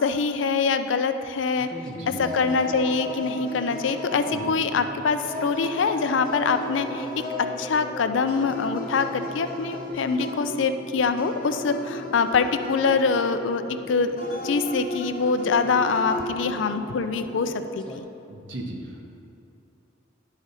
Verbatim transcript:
सही है या गलत है, ऐसा करना चाहिए कि नहीं करना चाहिए? तो ऐसी कोई आपके पास स्टोरी है जहाँ पर आपने एक अच्छा कदम अ, उठा कर के अपनी फैमिली को सेव किया हो उस अ, पर्टिकुलर अ, एक चीज़ से कि वो ज़्यादा अ, आपके लिए हार्मफुल भी हो सकती थी? जी, जी।